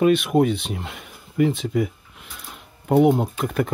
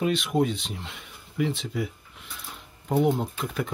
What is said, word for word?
происходит с ним. В принципе, поломок как таковых